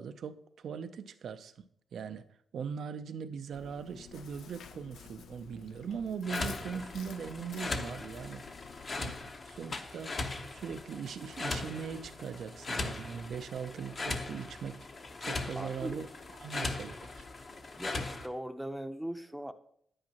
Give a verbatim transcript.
çok tuvalete çıkarsın. Yani onun haricinde bir zararı işte böbrek konusu onu bilmiyorum ama o böbrek konusunda da emin değilim abi yani. Sonuçta sürekli iş, iş, işemeye çıkacaksın. Yani beş altı litre su içmek çok da zararlı. Ya işte orada mevzu şu